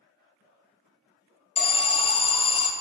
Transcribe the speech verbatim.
(no speech)